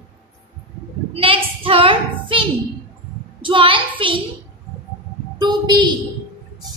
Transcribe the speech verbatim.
Next, third, fin. Join fin to beak.